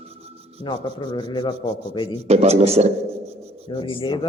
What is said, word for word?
No, proprio lo rileva poco, vedi? Possono essere. Lo rileva